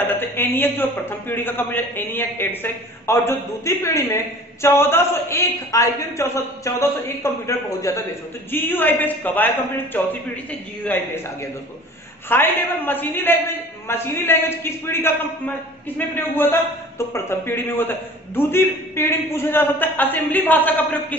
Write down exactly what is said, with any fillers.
ENIAC जो प्रथम पीढ़ी का कंप्यूटर एनियक एडसेक और जो दूसरी पीढ़ी में चौदह सौ एक आईबीएम चौदह सौ एक कंप्यूटर बहुत ज्यादा बेस हो। तो जीयूआई बेस कब आया कंप्यूटर? चौथी पीढ़ी से जीयूआई बेस आ गया दोस्तों। हाई लेवल मशीनी लैंग्वेज मशीनी लैंग्वेज किस पीढ़ी का किसमें प्रयोग हुआ था? तो प्रथम पीढ़ी में हुआ था। दूसरी पीढ़ी में पूछा जा सकता है असेंबली भाषा का प्रयोग